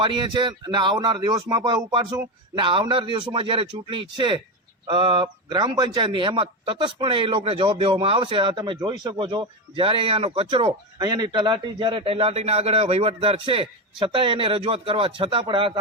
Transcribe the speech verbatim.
પાડીએ છીએ અને આવનાર દિવસમાં પણ ઉપાડશું ને આવનાર દિવસોમાં જ્યારે ચૂંટણી છે ગ્રામ પંચાયતની એમાં તટસ્થપણે એ લોકોને જવાબ દેવામાં આવશે. આ તમે જોઈ શકો છો જ્યારે અહીંયાનો કચરો અહીંયાની તલાટી જ્યારે તલાટીના આગળ વહીવટદાર છે છતાં એને રજૂઆત કરવા છતાં પણ આ